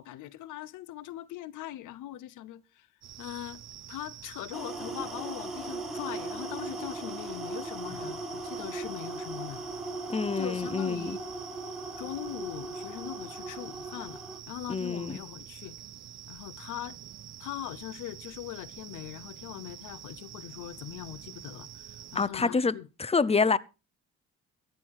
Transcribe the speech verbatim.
感觉这个男生怎么这么变态？然后我就想着，呃，他扯着我头发把我往地上拽，然后当时教室里面也没有什么人，我记得是没有什么人，就嗯相当于嗯中午学生都回去吃午饭了，然后那天我没有嗯回去，然后他他好像是就是为了添煤，然后添完煤他要回去，或者说怎么样，我记不得了。然啊，后他就是呢是特别来